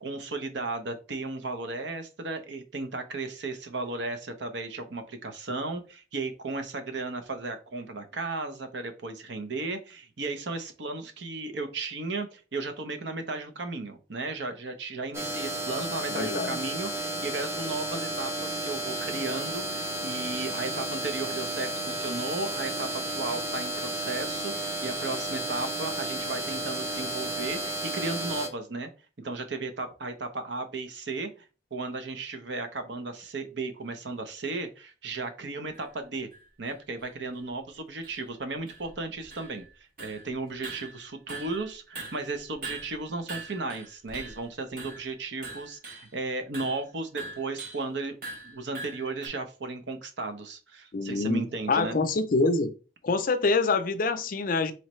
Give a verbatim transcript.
consolidada ter um valor extra e tentar crescer esse valor extra através de alguma aplicação, e aí com essa grana fazer a compra da casa para depois render, e aí são esses planos que eu tinha, e eu já estou meio que na metade do caminho, né? Já, já, já iniciei esse plano, na metade do caminho, e agora são novas etapas que eu vou criando, e a etapa anterior deu certo, funcionou, a etapa atual está em processo, e a próxima etapa a gente vai tentando desenvolver e criando novas, né? Então já teve a etapa, a etapa A, B e C, quando a gente estiver acabando a C, B e começando a C, já cria uma etapa D, né? Porque aí vai criando novos objetivos. Para mim é muito importante isso também. É, tem objetivos futuros, mas esses objetivos não são finais, né? Eles vão trazendo objetivos é, novos depois, quando ele, os anteriores já forem conquistados. Não sei se você me entende, ah, né? Com certeza. Com certeza, a vida é assim, né? A gente